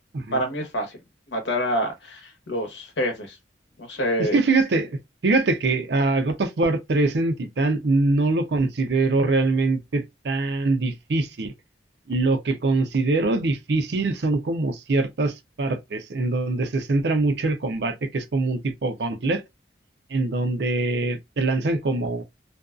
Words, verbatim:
Para Ujú. mí es fácil matar a los jefes. No Es que sé. fíjate, fíjate que a God of War tres en Titán no lo considero realmente tan difícil. Lo que considero difícil son como ciertas partes en donde se centra mucho el combate, que es como un tipo gauntlet, en donde te lanzan como